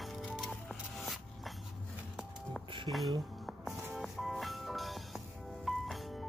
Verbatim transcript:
E Q.